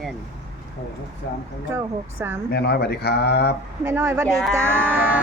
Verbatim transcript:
เข้าหกสามเข้าหกสามแม่น้อยสวัสดีครับแม่น้อยสวัสดีจ้า